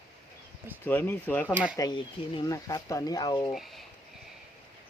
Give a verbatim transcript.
สวยไม่สวยก็มาแต่งอีกทีนึงนะครับตอนนี้เอา